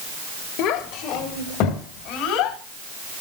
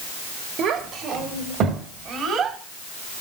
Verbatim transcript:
Button.